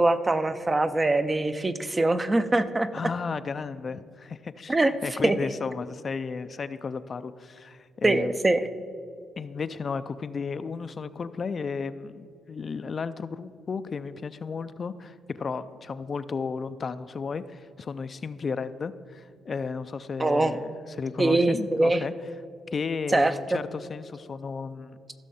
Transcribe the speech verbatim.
fatta una frase di Fixio. Ah, grande. E quindi Sì. insomma sai sai di cosa parlo. Sì, Ehm, sì. e invece no, ecco, quindi uno sono i Coldplay e, mhmm, l l'altro gruppo che mi piace molto, che però diciamo molto lontano se vuoi, sono i Simply Red, ehm, non so se se Oh, li sì, conosci. Okay. sì, Che in un certo. certo senso sono, mhmm